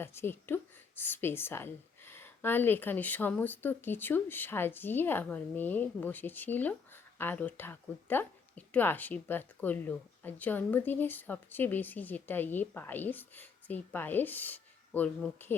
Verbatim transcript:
কাছে একটু স্পেশাল। আর এখানে সমস্ত কিছু সাজিয়ে আমার মেয়ে বসেছিল, আর ও ঠাকুরদা একটু আশীর্বাদ করলো। আর জন্মদিনের সবচেয়ে বেশি যেটা ইয়ে পায়েস, সেই পায়েস ওর মুখে